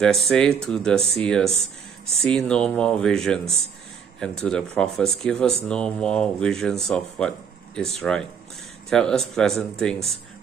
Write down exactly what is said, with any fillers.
that say to the seers, see no more visions, and to the prophets, give us no more visions of what is right. Tell us pleasant things,